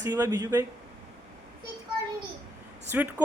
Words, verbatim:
સિવાય બીજું કંઈ? સ્વીટ